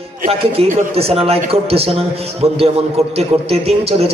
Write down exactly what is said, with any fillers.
তাকে কি করতেছে না, লাইক করতেছে না। বন্ধু এমন করতে করতে দিন চলে